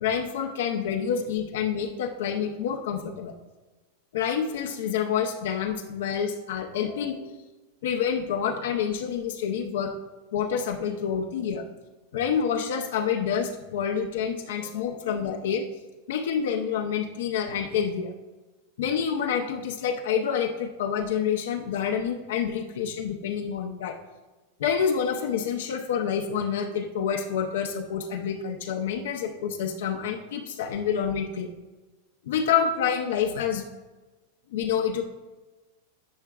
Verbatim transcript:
Rainfall can reduce heat and make the climate more comfortable. Rain fills reservoirs, dams, wells, are helping prevent drought and ensuring a steady work, water supply throughout the year. Rain washes away dust, pollutants, and smoke from the air, making the environment cleaner and healthier. Many human activities like hydroelectric power generation, gardening, and recreation depending on rain. Rain is one of an essential for life on earth. It provides water, supports agriculture, maintains ecosystem, and keeps the environment clean. Without rain, life as we know it